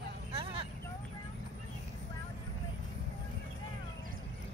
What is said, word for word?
Uh-huh.